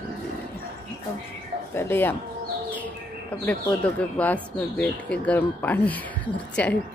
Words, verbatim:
अब पहले हम अपने पौधों के पास में बैठ के गर्म पानी और चाय